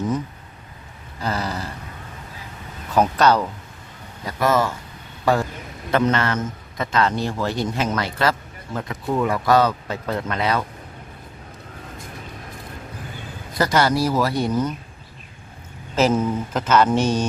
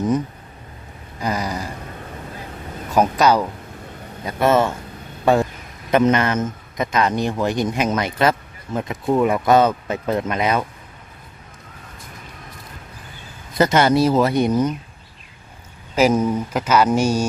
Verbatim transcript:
อ่าของเก่าแล้วก็เปิดตำนานสถานีหัวหินแห่งใหม่ครับเมื่อสักครู่เราก็ไปเปิดมาแล้วสถานีหัวหินเป็นสถานี